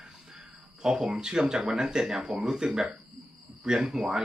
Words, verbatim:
พอผมเชื่อมจากวันนั้นเสร็จเนี่ยผมรู้สึกแบบเวียนหัว